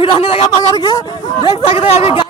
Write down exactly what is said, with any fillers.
ढंग लगा पकड़ के देख सकते हैं अभी।